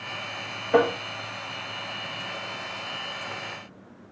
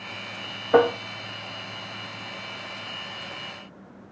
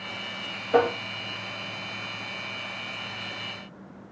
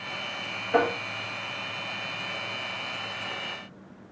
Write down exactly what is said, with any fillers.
(no speech)